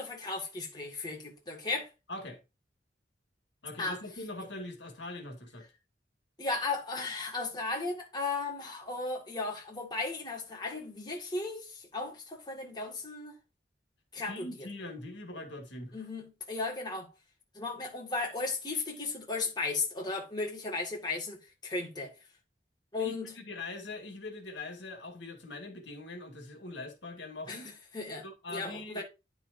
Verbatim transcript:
Verkaufsgespräch für Ägypten, okay? Okay. Okay, ah. Was hast du noch auf der Liste? Australien hast du gesagt. Ja, äh, Australien, ähm, oh, ja, wobei ich in Australien wirklich Angst habe vor dem ganzen Krokodil. Die überall dort sind. Mhm. Ja, genau. Das macht mir, und weil alles giftig ist und alles beißt oder möglicherweise beißen könnte. Und ich würde die Reise, ich würde die Reise auch wieder zu meinen Bedingungen, und das ist unleistbar, gern machen. Ja, also, äh, ja, wie,